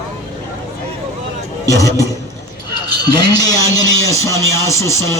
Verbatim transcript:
గండి ఆంజనేయ స్వామి ఆశీస్సుల